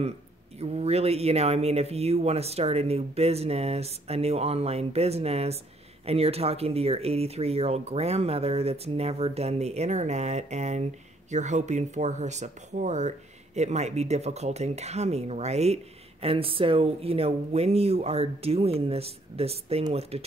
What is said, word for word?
really, you know, I mean, if you want to start a new business, a new online business, and you're talking to your eighty-three-year-old grandmother that's never done the internet and you're hoping for her support, it might be difficult in coming, right? And so, you know, when you are doing this, this thing with determination,